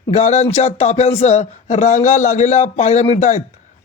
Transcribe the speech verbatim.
गाड्यांच्या ताफ्यांसह रांगा लागलेल्या पाहायला मिळत आहेत.